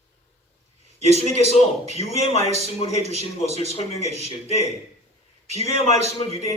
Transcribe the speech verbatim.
예수님께서 비유의 말씀을 해주신 것을 설명해 주실 때 비유의 말씀을 유대인